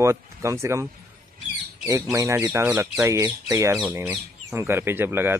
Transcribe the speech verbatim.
बहुत कम से कम एक महीना जितना तो लगता ही है तैयार होने में। हम घर पे जब लगाते